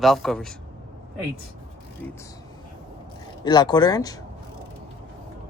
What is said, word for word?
Valve covers. Eight. Eight. You like quarter inch?